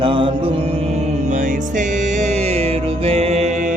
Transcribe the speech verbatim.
நான் உம்மை சேருவேன்.